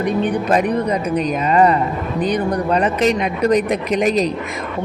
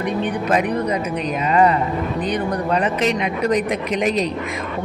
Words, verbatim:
மீது பரிவு காட்டுங்கய்யா. நீர் உமது வழக்கை நட்டு வைத்த கிளையை